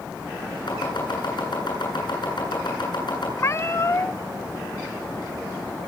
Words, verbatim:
(no speech)